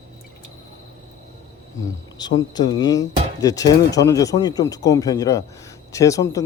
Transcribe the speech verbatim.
음, 손등이 이제 쟤는 저는 이제 손이 좀 두꺼운 편이라 제 손등